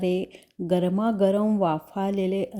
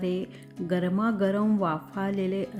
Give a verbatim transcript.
गरमागरम वाफालेले